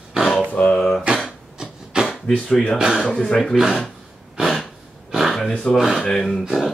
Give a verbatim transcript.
of uh, these three, uh, Doxycycline, Penicillin, and